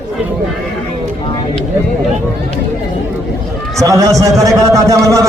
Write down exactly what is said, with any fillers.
चला जरा सहकार्य करा तात्या म्हणून